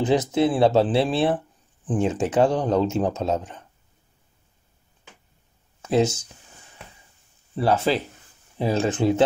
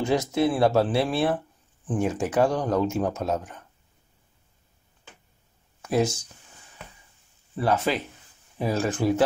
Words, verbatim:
este, ni la pandemia, ni el pecado la última palabra. Es la fe en el resucitar